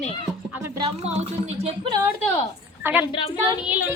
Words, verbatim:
అక్కడ డ్రమ్ అవుతుంది చెప్పు నోడుతో డ్రమ్ లో నీళ్ళు